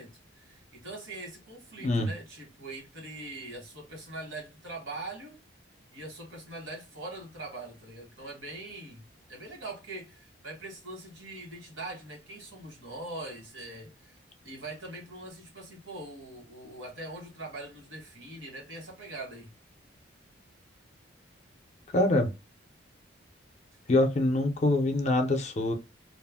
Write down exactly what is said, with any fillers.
Então, assim, esse conflito, hum. né? Tipo, entre a sua personalidade do trabalho e a sua personalidade fora do trabalho, tá ligado? Então é bem, é bem legal, porque vai pra esse lance de identidade, né? Quem somos nós? É, e vai também pra um lance, tipo assim, pô, o, o, até onde o trabalho nos define, né? Tem essa pegada aí. Cara, pior que nunca ouvi nada sobre.